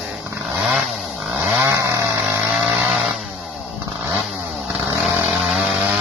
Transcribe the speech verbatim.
(no speech)